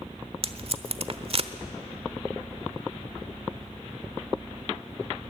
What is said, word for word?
(no speech)